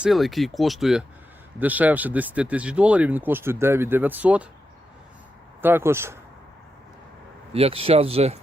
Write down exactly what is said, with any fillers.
сил, який коштує дешевше десять тисяч доларів, він коштує дев'ять тисяч дев'ятсот. Також, як зараз вже